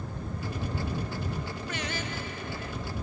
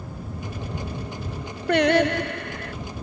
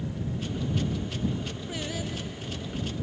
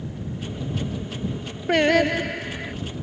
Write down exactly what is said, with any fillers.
(no speech)